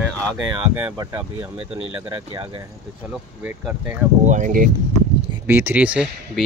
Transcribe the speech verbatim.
आ गए आ गए बट अभी हमें तो नहीं लग रहा कि आ गए हैं, तो चलो वेट करते हैं, वो आएंगे बी थ्री से बी